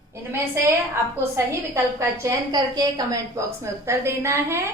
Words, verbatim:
इनमें से आपको सही विकल्प का चयन करके कमेंट बॉक्स में उत्तर देना है।